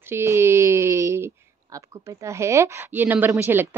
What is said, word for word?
Three. आपको पता है ये नंबर मुझे लगता